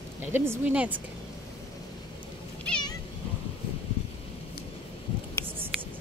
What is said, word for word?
نعدم زويناتك.